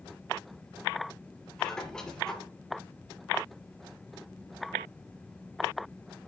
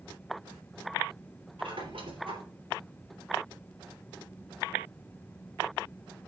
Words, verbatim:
(no speech)